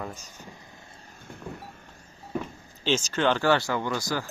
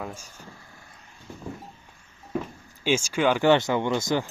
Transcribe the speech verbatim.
Maalesef. Eski köy arkadaşlar burası.